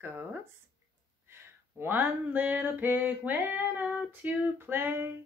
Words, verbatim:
goes. One little pig went out to play.